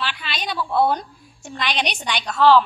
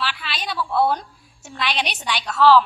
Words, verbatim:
มาท้ายนะบางคนจำนายกันนี่สดายกับหอม